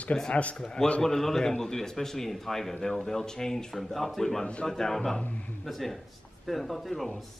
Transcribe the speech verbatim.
I was going to ask that. What, what a lot of yeah. them will do, especially in Tiger, they'll they'll change from the upward one to the down one. That's it.